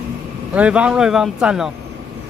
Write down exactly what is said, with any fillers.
瑞芳，瑞芳站哦。